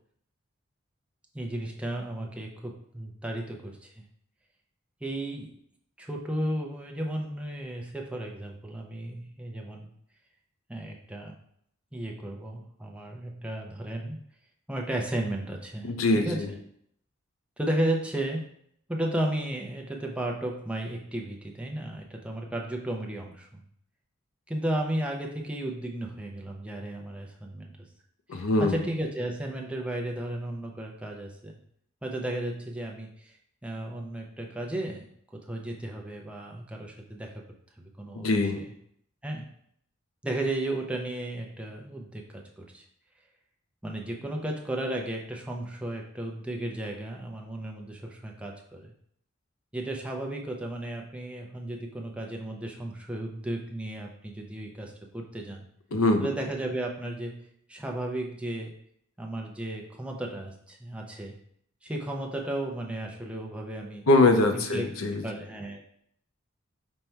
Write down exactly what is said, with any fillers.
এই জিনিসটা আমাকে খুব উম তাড়িত করছে। এই ছোট যেমন এ সে ফর এক্সাম্পল আমি এ যেমন অ্যা একটা ইয়ে করব। আমার একটা ধরেন আমার একটা অ্যাসাইনমেন্ট আছে। জি, ঠিক জি। আছে? তো দেখা যাচ্ছে ওটা তো আমি এটাতে পার্ট অফ মাই এক্টিভিটি, তাই না? এটা তো আমার কার্যক্রমেরই অংশ। কিন্তু আমি আগে থেকেই উদ্বিগ্ন হয়ে গেলাম যে, আরে আমার অ্যাসাইনমেন্ট আছে। হুম, আচ্ছা ঠিক আছে অ্যাসাইনমেন্টের বাইরে ধরেন অন্য কা কাজ আছে। হয়তো দেখা যাচ্ছে যে আমি অ্যা অন্য একটা কাজে কোথাও যেতে হবে বা কারো সাথে দেখা করতে হবে কোনো জি। অফিসে। হ্যাঁ? দেখা যায় যে ওটা নিয়ে একটা উদ্বেগ কাজ করছে। মানে যেকোনো কাজ করার আগে একটা সংশয়, একটা উদ্বেগের জায়গা আমার মনের মধ্যে সবসময় কাজ করে। যেটা স্বাভাবিকতা মানে আপনি এখন যদি কোন কাজের মধ্যে সংশয় উদ্বেগ নিয়ে আপনি যদি ওই কাজটা করতে যান, হুম, তাহলে দেখা যাবে আপনার যে স্বাভাবিক যে আমার যে ক্ষমতাটা আছে আছে, সেই ক্ষমতাটাও মানে আসলে ওভাবে আমি কমে যাচ্ছে। নেগলেক্ট জি, জি। পার হ্যাঁ।